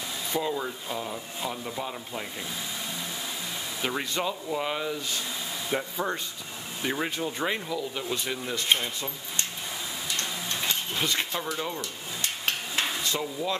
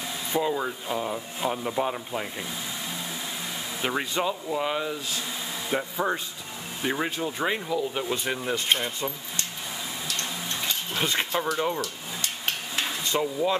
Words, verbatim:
forward uh, on the bottom planking. The result was that first, the original drain hole that was in this transom was covered over. So water